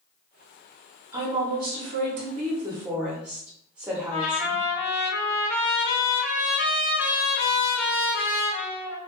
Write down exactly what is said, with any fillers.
"I'm almost afraid to leave the forest," said Hyacinth.